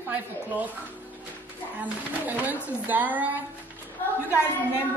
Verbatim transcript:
five o'clock. Um, I went to Zara. You guys remember